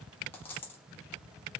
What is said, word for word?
(no speech)